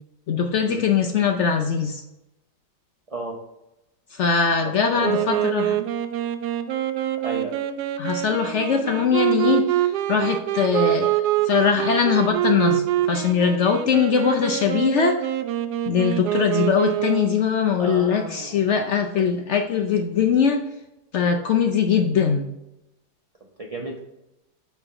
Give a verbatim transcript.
الدكتورة دي كان ياسمين عبد العزيز. آه. فجاء بعد فترة أيوه، أيوه. حصل له حاجة، فالمهم يعني إيه، راحت فراح قال أنا هابطّل نصب، فعشان يرجّعوه تاني جابوا واحدة شبيهة للدكتورة دي بقى، والتانية دي بقى ما أقولكش بقى في الأكل في الدنيا، فكوميدي جدًا. طب ده جامد